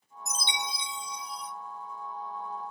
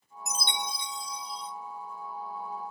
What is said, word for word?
(no speech)